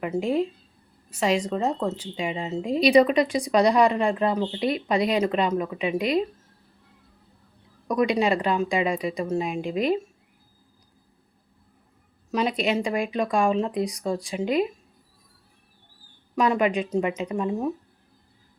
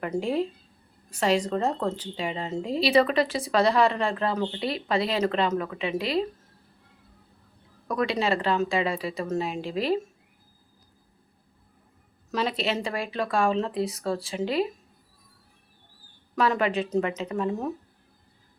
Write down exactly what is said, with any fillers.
అండి, సైజు కూడా కొంచెం తేడా అండి. ఇది ఒకటి వచ్చేసి పదహారున్నర గ్రామ్ ఒకటి, పదిహేను గ్రాములు ఒకటి అండి. ఒకటిన్నర గ్రామ్ తేడాతో అయితే ఉన్నాయండి ఇవి. మనకి ఎంత వెయిట్లో కావాలన్నా తీసుకోవచ్చండి. మన బడ్జెట్ని బట్టి అయితే మనము